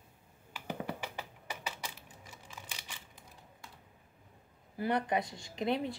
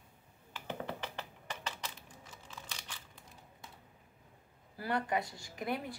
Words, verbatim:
uma caixa de creme de